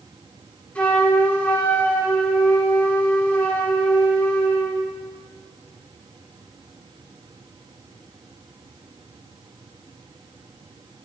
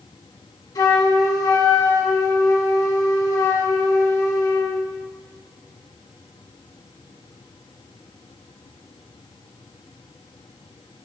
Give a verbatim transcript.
(no speech)